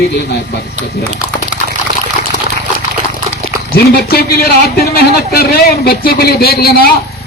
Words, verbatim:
जिन बच्चों के लिए रात दिन मेहनत कर रहे हो उन बच्चों के लिए देख लेना